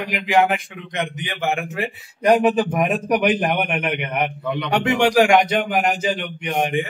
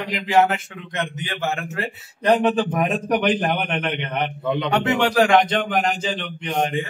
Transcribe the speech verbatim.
भी आना शुरू कर दिए भारत में यार। मतलब भारत का भाई लेवल अलग है यार। अभी मतलब राजा महाराजा लोग भी आ रहे हैं।